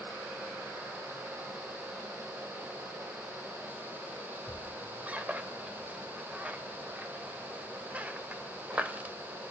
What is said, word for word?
(no speech)